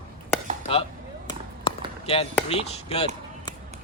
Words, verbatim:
Up. Again, reach, good.